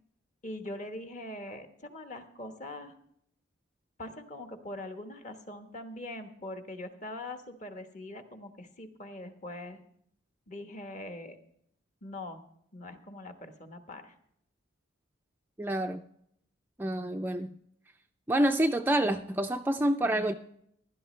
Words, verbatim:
Y yo le dije, chama, las cosas pasan como que por alguna razón también, porque yo estaba súper decidida como que sí, pues, y después dije, no, no es como la persona para. Claro. Ay, bueno. Bueno, sí, total, las cosas pasan por algo.